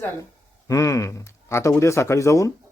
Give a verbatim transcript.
हम्म आता उद्या सकाळी जाऊन